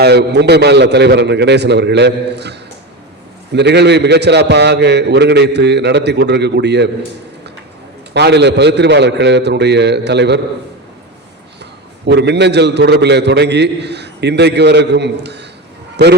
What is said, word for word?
மும்பை மாநில தலைவர் கணேசன் அவர்களே, இந்த நிகழ்வை மிகச்சிறப்பாக ஒருங்கிணைத்து நடத்தி கொண்டிருக்கக்கூடிய மாநில பகுத்தறிவாளர் கழகத்தினுடைய தலைவர், ஒரு மின்னஞ்சல் தொடர்பில் தொடங்கி இன்றைக்கு வரைக்கும்